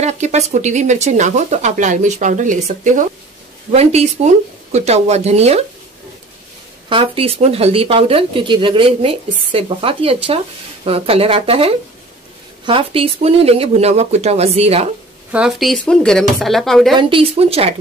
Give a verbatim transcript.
अगर आपके पास कुटी हुई मिर्चें ना हो तो आप लाल मिर्च पाउडर ले सकते हो। वन टीस्पून कुटा हुआ धनिया, हाफ टी स्पून हल्दी पाउडर, क्योंकि रगड़े में इससे बहुत ही अच्छा आ, कलर आता है। हाफ टी स्पून ही लेंगे भुना हुआ कुटा हुआ जीरा, हाफ टी स्पून गरम मसाला पाउडर, वन टी स्पून चाट